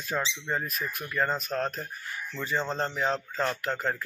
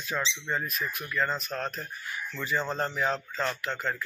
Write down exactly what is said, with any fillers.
चार सौ बयालीस एक सौ ग्यारह सात है। गुजरांवाला में आप रब्ता करके